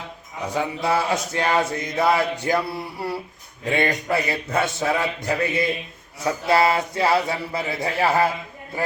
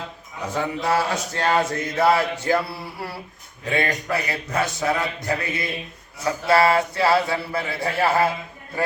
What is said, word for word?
वसन्ता अस्यासीदाज्यम् ग्रेष्पयिद्भः शरद्भ्यभिः सप्तास्यासन् वरधयः